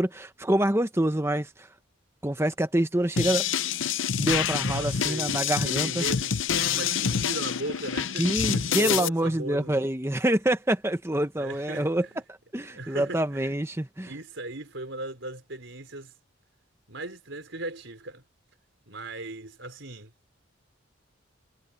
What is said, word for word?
ficou mais gostoso, mas confesso que a textura chega, deu uma travada assim na, na garganta. E, pelo amor de Deus, velho. Exatamente. Isso aí foi uma das, das experiências mais estranhas que eu já tive, cara. Mas, assim,